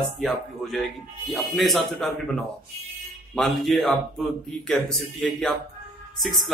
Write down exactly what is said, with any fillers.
की आपकी हो जाएगी कि अपने हिसाब से टारगेट बनाओ। मान लीजिए आपकी कैपेसिटी है कि आप सिक्स